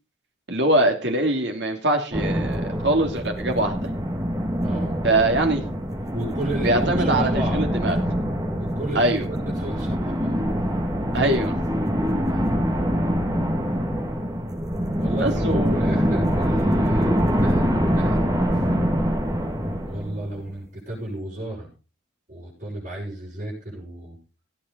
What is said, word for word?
اللي هو تلاقي ما ينفعش آه، خالص غير اجابه واحده. اه. فيعني وكل الاجابات بيعتمد على شبه تشغيل بعض. الدماغ. وكل ايوه الاجابات بتبقى شبه بعض. ايوه. والله بس لو و... والله لو من كتاب الوزارة وطالب عايز يذاكر و...